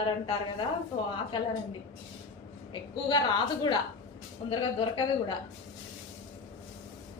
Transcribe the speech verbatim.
అంటారు కదా, సో ఆ కలర్ అండి. ఎక్కువగా రాదు కూడా, తొందరగా దొరకదు కూడా.